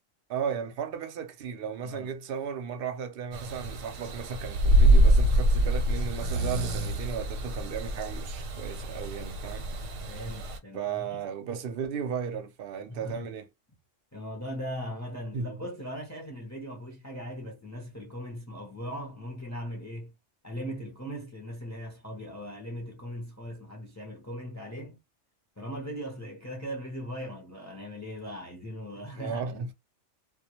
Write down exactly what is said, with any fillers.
اه يعني الحوار ده بيحصل كتير، لو مثلا اه. جيت تصور ومرة واحدة تلاقي مثلا صاحبك مثلا كان في الفيديو بس انت خدتش بالك منه، مثلا ظهر لثانيتين ولا تلاتة كان بيعمل حاجة مش كويسة أوي يعني، فاهم؟ فهمت ف فهمت. بس الفيديو فايرال، فانت هتعمل ايه؟ الموضوع ده عامة، لا بص، لو أنا شايف إن الفيديو ما فيهوش حاجة عادي بس الناس في الكومنتس مقفورة، ممكن أعمل إيه؟ أليمت الكومنتس للناس اللي هي أصحابي، أو أليمت الكومنتس خالص محدش يعمل كومنت عليه. طالما الفيديو أصل كده كده الفيديو فايرال بقى، هنعمل إيه بقى عايزينه؟ اه